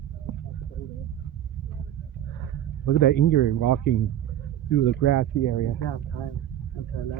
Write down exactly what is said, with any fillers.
Look at that Ingrid walking through the grassy area. Yeah, time until